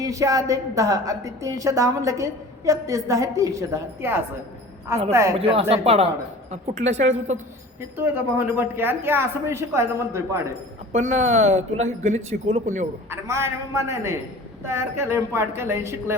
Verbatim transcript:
तीनशे अधिक दहा आणि ते तीनशे दहा म्हणलं की एकतीस दहा तीनशे दहा ते असं म्हणजे असा पाडा. कुठल्या शाळेत होता तू? तो का भावने भटके आणि ते असं पण शिकवायचं म्हणतोय पाडे. पण तुला हे गणित शिकवलं कोणी एवढं? अरे माझ्या म्हणाय नाही तयार केलंय पाठ केलंय शिकलंय.